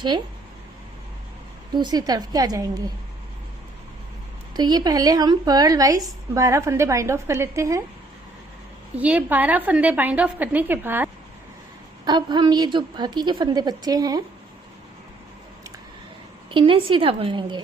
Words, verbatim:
दूसरी तरफ के आ जाएंगे। तो ये पहले हम पर्ल वाइज बारह फंदे बाइंड ऑफ कर लेते हैं। ये बारह फंदे बाइंड ऑफ करने के बाद अब हम ये जो बाकी के फंदे बच्चे हैं इन्हें सीधा बुन लेंगे।